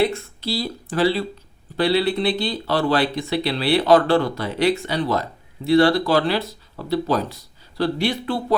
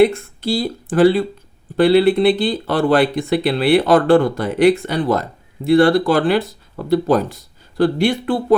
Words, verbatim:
X की value पहले लिखने की और वाई की सेकेंड में, ये ऑर्डर होता है x and Y, these are the coordinates of the points. So these two